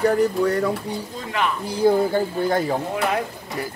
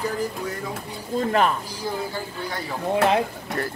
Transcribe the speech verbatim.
叫你卖拢比阮啦，以后才卖甲用。我来。